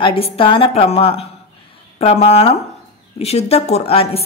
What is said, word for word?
അടിസ്ഥാന പ്രമാ പ്രമാണം വിശുദ്ധ ഖുർആൻ.